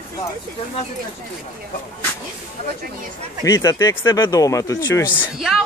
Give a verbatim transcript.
Віта, ти як себе дома тут, чуєш?